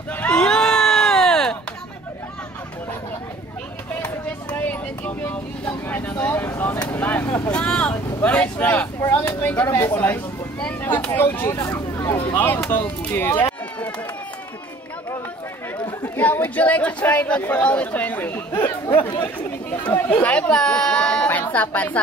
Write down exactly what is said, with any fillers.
Yeah! eighty pesos, just try it. And if you don't have salt, no. What is that? For only twenty pesos. It's so cheap. Oh, so cheap. Yeah. Yeah, would you like to try it for only twenty? Hi, Bob! Pansa, pansa.